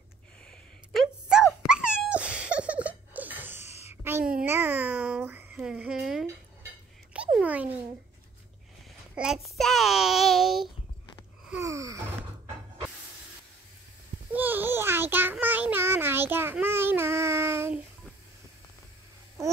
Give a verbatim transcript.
It's so funny. I know. Mm-hmm. Good morning. Let's say. Yay, I got mine on. I got mine on.